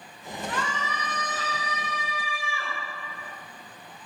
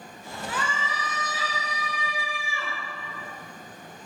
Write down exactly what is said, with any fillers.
(no speech)